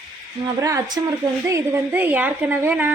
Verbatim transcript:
அப்புறம் அச்சமருக்கு வந்து இது வந்து ஏற்கனவே நான்